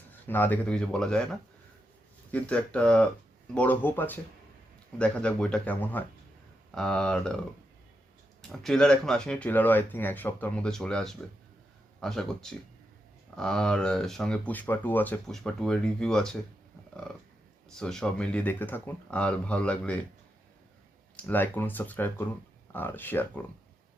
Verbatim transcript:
না দেখে তো কিছু বলা যায় না, কিন্তু একটা বড় হোপ আছে, দেখা যাক বইটা কেমন হয়। আর ট্রেলার এখন আসেনি, ট্রেলারও আই থিঙ্ক এক সপ্তাহের মধ্যে চলে আসবে আশা করছি। আর সঙ্গে পুষ্পা টু আছে, পুষ্পা টু এর রিভিউ আছে, সো সব মিলিয়ে দেখতে থাকুন। আর ভালো লাগলে লাইক করুন, সাবস্ক্রাইব করুন আর শেয়ার করুন।